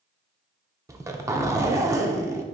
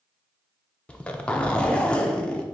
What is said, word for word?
(no speech)